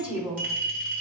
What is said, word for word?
cibo